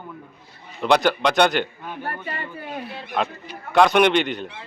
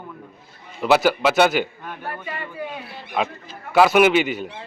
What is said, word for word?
বাচ্চা বাচ্চা আছে? আর কার সঙ্গে বিয়ে দিয়েছিলেন?